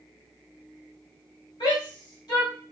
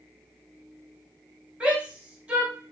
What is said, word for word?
Mister